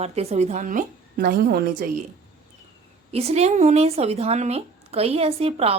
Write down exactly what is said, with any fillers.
भारतीय संविधान में नहीं होने चाहिए। इसलिए उन्होंने संविधान में कई ऐसे प्रावधान